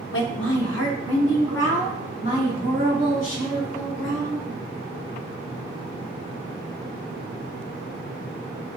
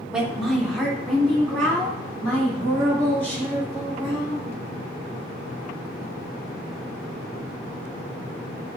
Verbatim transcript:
Wet my heart-rending brow, my horrible, shameful brow.